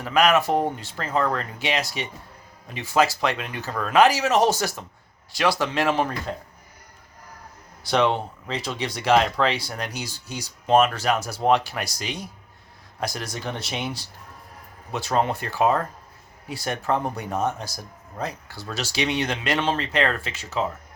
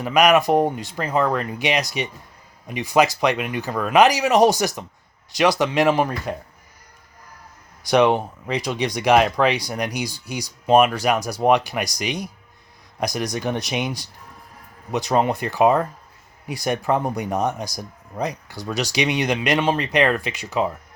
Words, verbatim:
in the manifold, new spring hardware, new gasket, a new flex plate with a new converter. Not even a whole system, just a minimum repair. So Rachel gives the guy a price, and then he's he's wanders out and says, "What can I see?" I said, "Is it going to change what's wrong with your car?" He said, "Probably not." I said, "Right, because we're just giving you the minimum repair to fix your car."